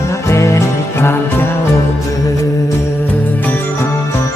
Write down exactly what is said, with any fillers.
เป็นทางเจ้าเอ๋ย